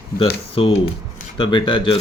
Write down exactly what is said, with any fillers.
ਦੱਸੋ ਤਾਂ ਬੇਟਾ